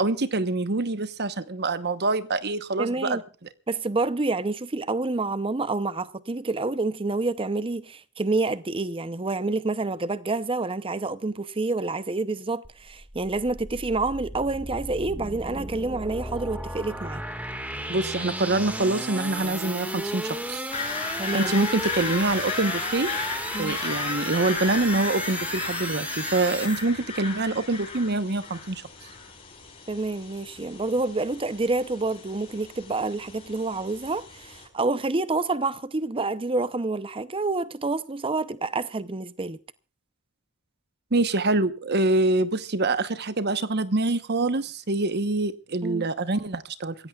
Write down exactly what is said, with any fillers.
أو أنتِ كلميه لي بس عشان الم الموضوع يبقى إيه خلاص تمام، بقى بس برضه يعني شوفي الأول مع ماما أو مع خطيبِك الأول أنتِ ناوية تعملي كمية قد إيه، يعني هو يعمل لِك مثلًا وجبات جاهزة والّا أنتِ عايزة open buffet والّا عايزة إيه بالضبط؟ يعني لازمًا تتفقي معاهم الأول أنتِ عايزة إيه، وبعدين أنا هاكلمه عينيا حاضر واتفق لِك معاه. بُصّي إحنا قررنا خلاص إن إحنا هنعزم مية وخمسين شخص، فأنتِ تمام، ممكن تكلميه على open buffet إمم، آآ يعني هو البلان إن هو open buffet لحد دلوقتي، فأنتِ ممكن تكلميه على open buffet مية مية وخمسين شخص. تمام ماشي، يعني برضه هو بيبقى له تقديراته برضه، وممكن يكتب بقى الحاجات اللي هو عاوزها، أو خلّيه يتواصل مع خطيبِك بقى ادّي له رقمه والّا حاجة وتتواصلوا سوا تبقى أسهل بالنسبة لِك. ماشي حلو، آآ بُصّي بقى آخر حاجة بقى شاغلة دماغي خالص هي إيه، إمم. الأغاني اللي هتشتغل في